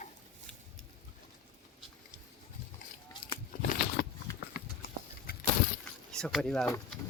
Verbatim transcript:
Bisa kau di bawah.